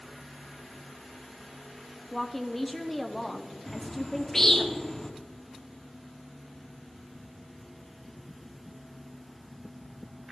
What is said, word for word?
walking leisurely along and stooping to pick up.